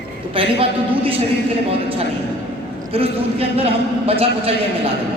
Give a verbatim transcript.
तो पहली बात तो दूध ही शरीर के लिए बहुत अच्छा नहीं है, फिर उस दूध के अंदर हम बचा कुचा ये मिला दें।